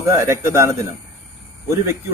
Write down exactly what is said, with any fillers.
രക്തദാന ദിനം. ഒരു വ്യക്തി